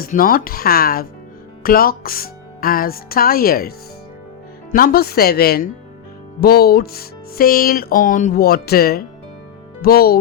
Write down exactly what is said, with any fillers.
does not have clocks as tires. Number seven. Boats sail on water. Boats